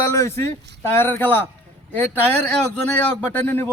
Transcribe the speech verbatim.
লইছি টায়ারের খেলা এই টায়ার একজনে এক বাটানে নিব